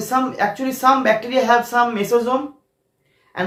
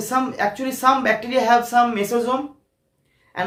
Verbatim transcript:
some actually some bacteria have some mesosome, and